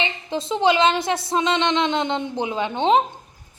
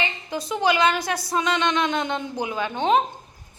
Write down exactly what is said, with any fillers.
તો શું બોલવાનું છે? સનનનનન બોલવાનું